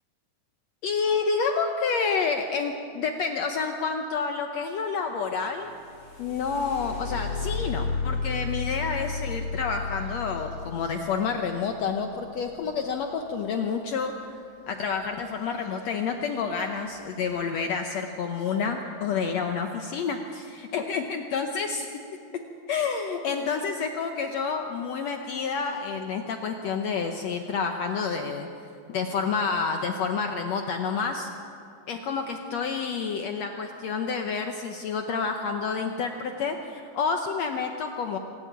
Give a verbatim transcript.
Y digamos que en- depende, o sea, en cuanto a lo que es lo laboral, no, o sea, sí y no, porque mi idea es seguir trabajando como de forma remota, ¿no? Porque es como que ya me acostumbré mucho a trabajar de forma remota y no tengo ganas de volver a ser comuna o de ir a una oficina. Entonces, entonces es como que yo muy metida en esta cuestión de seguir trabajando de, de forma, de forma remota, no más. Es como que estoy en la cuestión de ver si sigo trabajando de intérprete o si me meto como